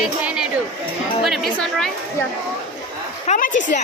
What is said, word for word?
Can I do? What am I this one, right? Yeah. How much is that?